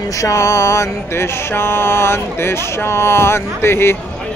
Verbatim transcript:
शांति शांति शांति।